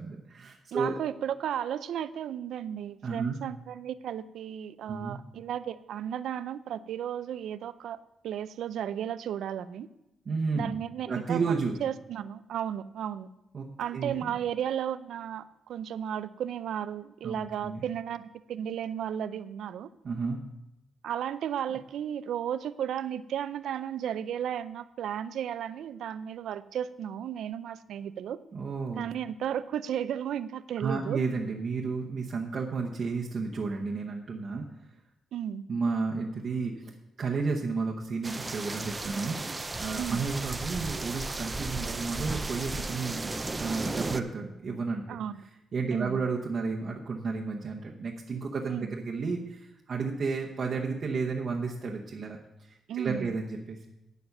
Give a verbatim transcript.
So నాకు ఇప్పుడొక ఆలోచనయితే ఉందండి. ఆహా! ఫ్రెండ్స్ అందరిని కలిపి హుహు. ఆహ్, ఇలాగే అన్నదానం ప్రతిరోజు ఏదో ఒక ప్లేస్‌లో జరిగేలా చూడాలని. హుహు. దాని మీద నేనింకా వర్క్ ప్రతిరోజు. చేస్తున్నాను. అవును. అవును. ఓకే. అంటే మా ఏరియాలో ఉన్న కొంచెం అడుక్కునేవారు, ఇలాగా ఓకే. తినడానికి తిండి లేని వాళ్ళది ఉన్నారు. ఆహా! అలాంటి వాళ్ళకి రోజు కూడా నిత్యాన్నదానం జరిగేలా ఏమన్నా ప్లాన్ చేయాలని దాని మీద వర్క్ చేస్తున్నాము నేను, మా స్నేహితులు. ఓహ్! కానీ ఎంతవరకు చేయగలమో ఇంకా ఆ! తెలీదు. లేదండి. మీరు మీ సంకల్పం అది చేయిస్తుంది చూడండి నేనంటున్నా. హ్మ్. మా ఏంటిది 'ఖలేజా' సినిమాలో ఒక సీన్ ఇక్కడ ఉదాహరిస్తున్నాను. ఆహ్, హ్మ్. మహేష్ బాబు ఏదో కన్‌ఫ్యూజింగ్ డైలమాలో పోయేసతన్ని ఆహ్, డబ్బులడుగుతాడు. ఇవ్వనంటాడు. అవును. ఏంటి ఇలా హ్మ్. గూడా అడుగుతున్నారు ఈ అడుక్కుంటున్నారు ఈ మధ్య అంటాడు. నెక్స్ట్ ఇంకొకతని హ్మ్. దగ్గరికెళ్ళి అడిగితే పది అడిగితే లేదని వంద ఇస్తాడు చిల్లర. చిల్లర హ్మ్. లేదని జెప్పేసి.